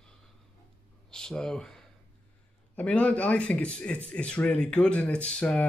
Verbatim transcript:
So, I mean, I, I think it's it's it's really good, and it's uh,